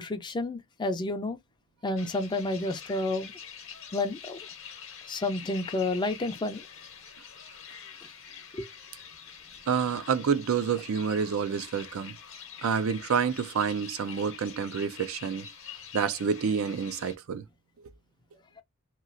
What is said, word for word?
fiction, as you know, and sometimes I just uh, when something uh, light and fun. Uh, a good dose of humor is always welcome. I've been trying to find some more contemporary fiction that's witty and insightful.